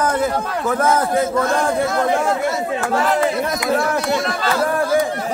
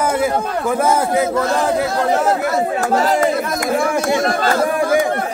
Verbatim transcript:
codaje, codaje, codaje, codaje, codaje, codaje.